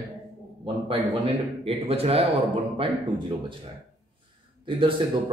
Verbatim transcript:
One point one eight बच रहा है और वन पॉइंट टू जीरो बच रहा है। तो इधर से दो